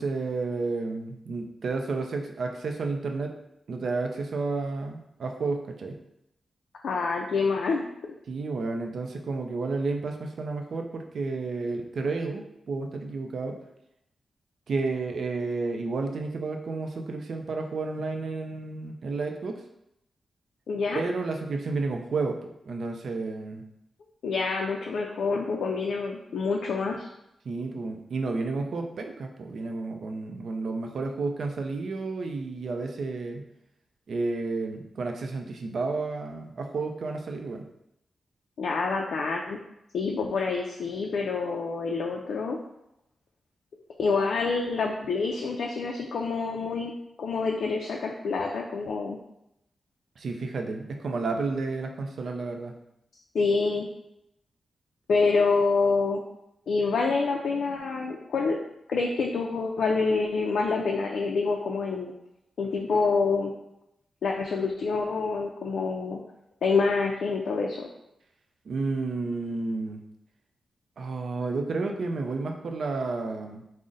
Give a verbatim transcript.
eh, te da solo sex- acceso al internet, no te da acceso a, a juegos, ¿cachai? Ah, qué mal. Sí, bueno, entonces como que igual el Game Pass me suena mejor porque creo, puedo estar equivocado, que eh, igual tenés que pagar como suscripción para jugar online en, en la Xbox, ¿Ya? pero la suscripción viene con juegos, po. Entonces, Ya, mucho mejor, pues conviene mucho más. sí, pues, y no viene con juegos pencas, pues viene como con, con los mejores juegos que han salido y a veces eh, con acceso anticipado a, a juegos que van a salir, bueno. Ya, bacán. Sí, pues por ahí sí, pero el otro. Igual la Play siempre ha sido así como muy, como de querer sacar plata, como, Sí, fíjate, es como la Apple de las consolas, la verdad. sí, pero, ¿y vale la pena? ¿Cuál crees que tú vale más la pena? Eh, digo, como en, en tipo la resolución, como la imagen, todo eso. Mm, ah, yo creo que me voy más por la,